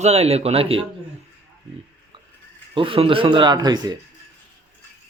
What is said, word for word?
জায়গায় লেখো নাকি? খুব সুন্দর সুন্দর আর্ট হয়েছে।